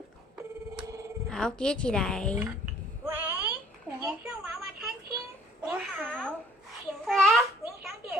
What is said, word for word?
好，接起来。喂，颜色娃娃餐厅，您好，请问您想点